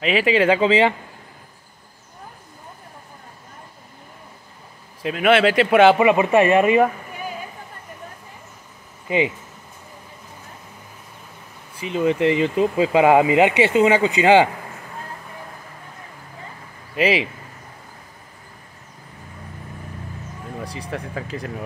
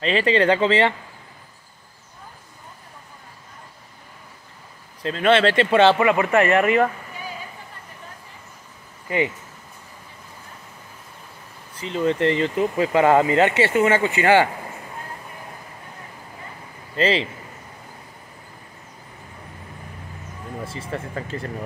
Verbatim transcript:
¿Hay gente que les da comida? Se me, no, me meten por allá por la puerta de allá arriba. ¿Qué? Sí, lo vete de YouTube, pues para mirar que esto es una cochinada. ¡Ey! Bueno, así está ese tanque, se me va.